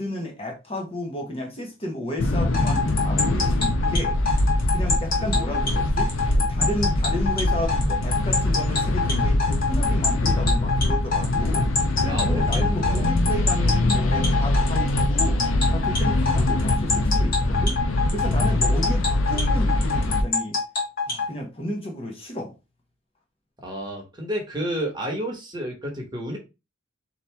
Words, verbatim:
는 앱하고 뭐 그냥 시스템 오에스하고 다른 게 그냥 약간 뭐라 그러지? 다른 다른 회사 앱 같은 거는 쓰기 굉장히 편하게 만든다고 막 그러더라고. 야, 뭐 나는 뭐 컴퓨터에 가면 앱 다 있고 다 좀 다르게 쓸 수 있거든. 그래서 나는 여기 바꾸는 느낌이 굉장히 그냥 본능적으로 싫어. 아, 근데 그 iOS, 그러니까 그 운영